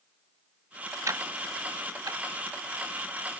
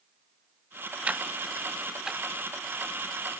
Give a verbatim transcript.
(no speech)